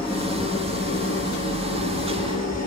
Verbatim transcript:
(no speech)